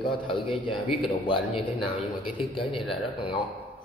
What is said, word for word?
Có thử cái biết cái độ bền như thế nào, nhưng mà cái thiết kế này là rất là ngon.